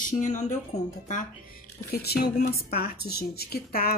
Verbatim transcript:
Não deu conta, tá? Porque tinha algumas partes, gente, que tava